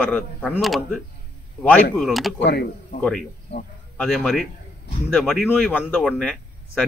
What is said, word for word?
படுற தன்மை வந்து வாய்ப்புகள் வந்து குறையும் குறையும் அதே மாதிரி இந்த மடிநோய் வந்த உடனே